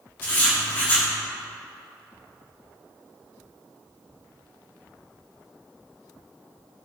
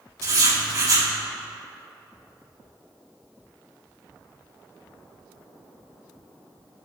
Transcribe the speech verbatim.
(no speech)